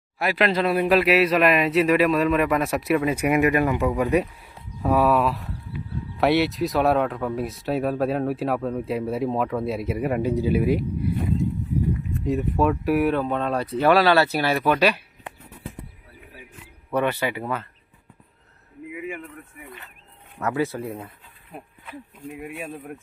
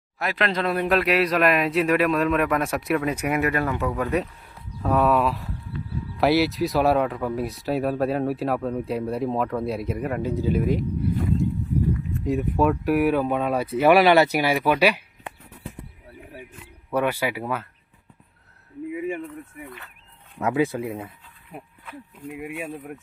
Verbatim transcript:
Hi friends उंगल के video मुदल मुறை subscribe பண்ணி வச்சுக்கங்க। இந்த வீடியோல நம்ம பார்க்க போறது five H P solar water pumping system. இது வந்து பாத்தீங்கன்னா one forty one fifty அடி மோட்டர் வந்து இறக்கிருக்கு, ரெண்டு இன்ச் டெலிவரி। இது போட்டு ரொம்ப நாள் ஆச்சு। எவ்வளவு நாள் ஆச்சுங்கண்ணா இது போட்டு? ஒரு வருஷம் ஆயிட்டுங்கம்மா। இன்னைக்கு வரைக்கும் அந்த பிரச்சனை இல்லை, அப்படியே சொல்லிடுங்க। இன்னைக்கு வரைக்கும் அந்த பிரச்சனை